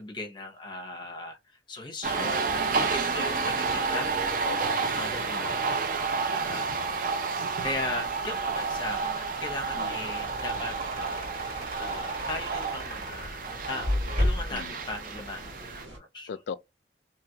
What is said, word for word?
Nagbigay ng, ah, suhestiyon, kaya yung mga sa kailangan, eh, dapat, ah, tayo ang, ah, tulungan natin paano lumaban ng korapsyon. Totoo.